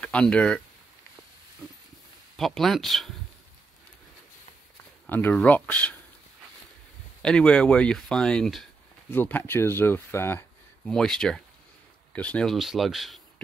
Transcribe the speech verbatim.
under pot plants, under rocks, anywhere where you find little patches of uh, moisture, because snails and slugs